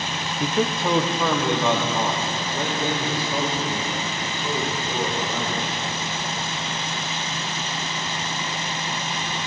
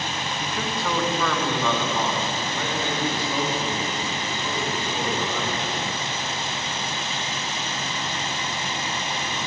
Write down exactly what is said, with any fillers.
He tiptoed firmly by the bar, went into the smoking room, and closed the door behind him.